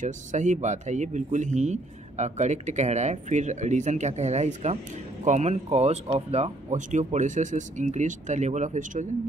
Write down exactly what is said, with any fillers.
तो सही बात है, ये बिल्कुल ही करेक्ट कह रहा है। फिर रीज़न क्या कह रहा है इसका, common cause of the osteoporosis is increase the level of oestrogen.